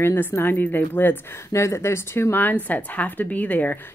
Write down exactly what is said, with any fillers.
in this ninety day blitz. Know that those two mindsets have to be there.